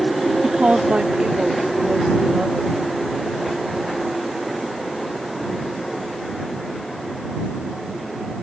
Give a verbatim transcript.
He called my table most lovely.